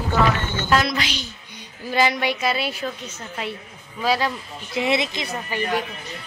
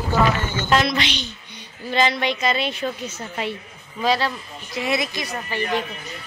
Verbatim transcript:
इमरान भाई इमरान भाई कर रहे हैं शो की सफाई, मेरा चेहरे की सफाई देखो।